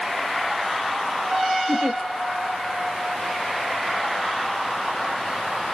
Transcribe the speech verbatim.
(no speech)